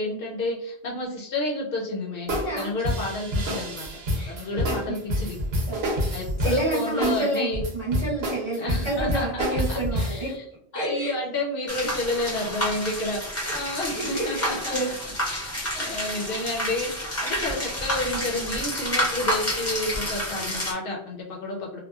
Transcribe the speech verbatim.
ఏంటంటే నాకు మా సిస్టరే గుర్తొచ్చింది మెయిన్. తను కూడా పాటలు పిచ్చిదన్నమాట. తను కూడా పాటలు పిచ్చిది. అయ్యో అంటే మీరు కూడా చెల్లెలేదు అర్థమైంది ఇక్కడ. నిజంగా అండి అంటే చాలా చక్కగా వినించారు. నేను చిన్నప్పుడు తెలిసి ఒక మాట అంటే పకడో పకడో